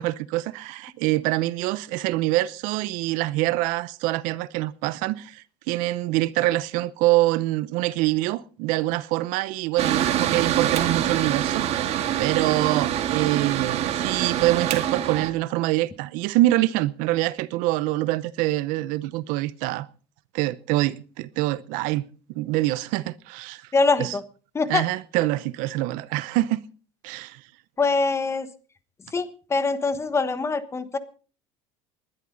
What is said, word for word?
cualquier cosa. Eh, para mí Dios es el universo y las guerras, todas las mierdas que nos pasan, tienen directa relación con un equilibrio de alguna forma y bueno, no es como que importemos mucho el universo, pero eh, sí podemos interactuar con él de una forma directa. Y esa es mi religión. En realidad es que tú lo, lo, lo planteaste de, de, de tu punto de vista te, te, te, te, ay, de Dios. Teológico. Ajá, teológico, esa es la palabra. Pues sí, pero entonces volvemos al punto